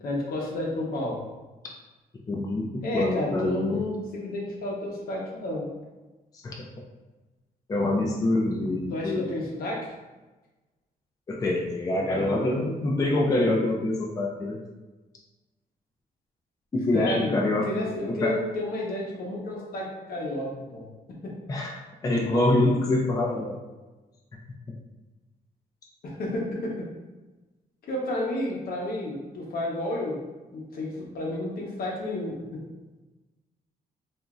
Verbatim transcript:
Cidade qual a cidade do mal? É, cara, eu não consigo identificar o teu sotaque, não. É uma mistura de, Tu acha que eu de... tenho sotaque? Eu tenho, tenho. A carioca não tem como carioca não ter sotaque, né? Cara, O eu carioca, queria, eu o queria ca... ter uma ideia de como que é o sotaque carioca, pô. é igual o jeito que você fala. Que eu, pra mim, pra mim, tu fala igual eu. Não tem, so- pra mim não tem sotaque nenhum.